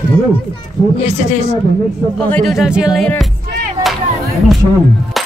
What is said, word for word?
Yes, it is. Okay, do talk to you later.